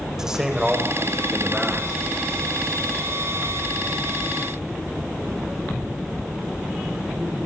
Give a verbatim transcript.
It's the same in all models in the round.